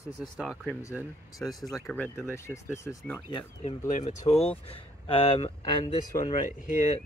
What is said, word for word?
This is a Star Crimson, so this is like a Red Delicious. This is not yet in bloom at all. Um, and this one right here,